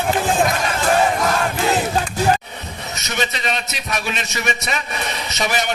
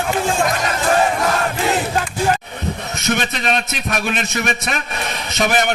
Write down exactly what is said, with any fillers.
শুভেচ্ছা জানাচ্ছি, ফাগুনের শুভেচ্ছা সবাই।